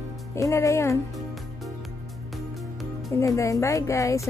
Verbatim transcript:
Yun na yun. Yun na yun. Bye guys.